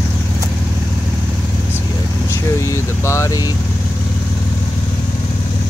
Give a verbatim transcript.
See, I can show you the body.